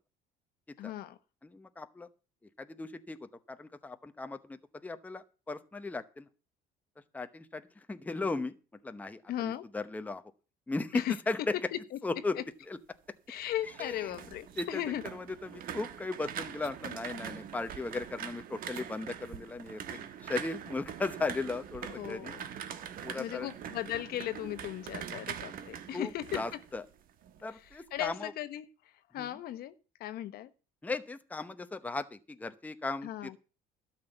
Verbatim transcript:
येतात. हां. आणि मग आपलं एखाद्या दिवशी ठीक होतं. कारण कसं आपण कामातून येतो. कधी आपल्याला पर्सनली लागते ना. तर स्टार्टिंग स्टार्टिंगला गेलो मी. म्हटलं नाही आता मी हं. सुधारलेलो आहो. मी सगळं काही सोडून दिलेलं आहे. अरे बापरे! त्याच्या चक्करमध्ये तर मी खूप काही बदलून गेला. म्हटलं नाही, नाही, नाही पार्टी वगैरे करणं मी टोटली बंद करून दिलं आणि एकदम शरीर मुलगा झालेलं आहोत थोडंसं हो. घरी. म्हणजे पुरासार खूप बदल केले तुम्ही तुमच्यात. अरे खूप बापरे! जास्त. तर तेच आणि असं कामं कधी हां, म्हणजे काय म्हणताय? नाही तेच कामं जसं राहते, की घरचेही काम ते हां.